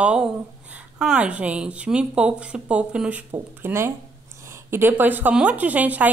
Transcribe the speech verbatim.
Ah, gente, me poupe, se poupe, nos poupe, né? E depois fica um monte de gente aí